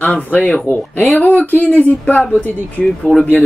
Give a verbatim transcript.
un vrai héros. Un héros qui n'hésite pas à botter des culs pour le bien de